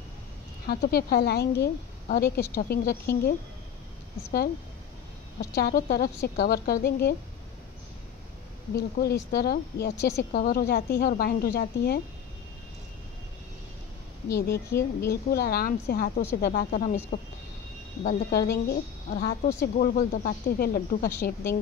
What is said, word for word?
हाथों पे फैलाएंगे और एक स्टफिंग रखेंगे इस पर और चारों तरफ से कवर कर देंगे। बिल्कुल इस तरह ये अच्छे से कवर हो जाती है और बाइंड हो जाती है। ये देखिए बिल्कुल आराम से हाथों से दबाकर हम इसको बंद कर देंगे और हाथों से गोल गोल दबाते हुए लड्डू का शेप देंगे।